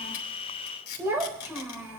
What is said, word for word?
No.